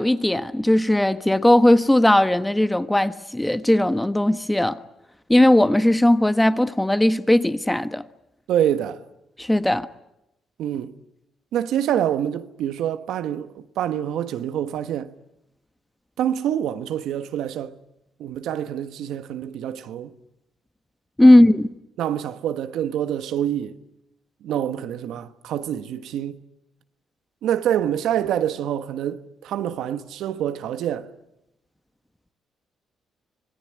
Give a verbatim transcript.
有一点就是结构会塑造人的这种关系，这种能动性，因为我们是生活在不同的历史背景下的。对的。是的。嗯，那接下来我们就比如说八零八零后和九零后发现，当初我们从学校出来是要，我们家里可能之前可能比较穷啊，嗯。那我们想获得更多的收益，那我们可能什么靠自己去拼。那在我们下一代的时候，可能他们的环生活条件